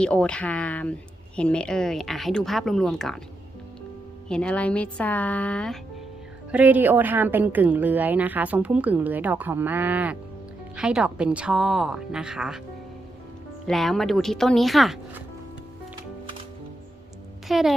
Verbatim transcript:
ซี โอ Time เห็นไหมเอ่ยอ่ะให้ดูภาพรวมๆก่อนเห็นอะไรไหมจ๊ะ Radio Time เป็นกึ่งเลื้อยนะคะทรงพุ่มกึ่งเลื้อยดอกหอมมากให้ดอกเป็นช่อนะคะแล้วมาดูที่ต้นนี้ค่ะเท่